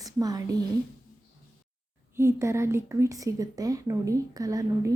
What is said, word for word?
Mix ಮಾಡಿ ಈ ಥರ ಲಿಕ್ವಿಡ್ ಸಿಗುತ್ತೆ ನೋಡಿ, ಕಲರ್ ನೋಡಿ.